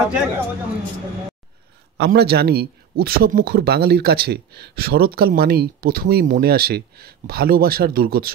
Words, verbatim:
আমরা জানি উৎসবমুখর বাঙালির কাছে শরৎকাল মানেই প্রথমেই মনে আসে ভালোবাসার দুর্গোৎসব।